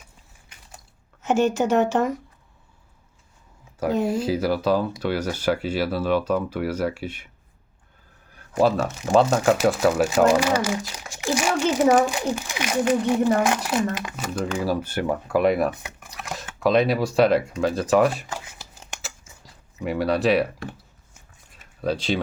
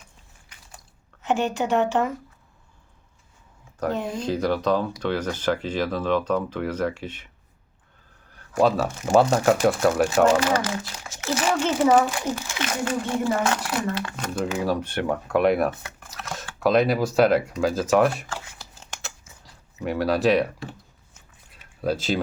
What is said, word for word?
Hedy to rotom. Tak, hidrotom. Tu jest jeszcze jakiś jeden rotom. Tu jest jakiś... Ładna, ładna karcioszka wleciała. No. I drugi gnom, i drugi gnom trzyma. I drugi gnom trzyma. Kolejna. Kolejny boosterek. Będzie coś? Miejmy nadzieję. Lecimy.